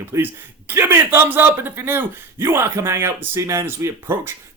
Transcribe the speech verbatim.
please give me a thumbs up. And if you're new, you want to come hang out with the C-Man as we approach